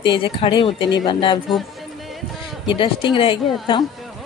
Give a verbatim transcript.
तेज खड़े होते नहीं बन रहा है, धूप। ये डस्टिंग रह गया था।